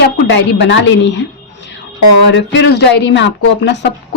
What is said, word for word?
आपको डायरी बना लेनी है और फिर उस डायरी में आपको अपना सब